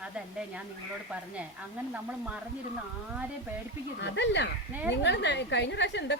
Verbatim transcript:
അതല്ലേ ഞാൻ നിങ്ങളോട് പറഞ്ഞേ, അങ്ങനെ നമ്മൾ മറിഞ്ഞിരുന്ന് ആരെയും പേടിപ്പിക്കരുത്. അതല്ല, നിങ്ങൾ കഴിഞ്ഞ പ്രാവശ്യം എന്തൊക്കെ